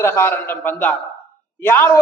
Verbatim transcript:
பிரகாரண்டம் வந்தார். யார்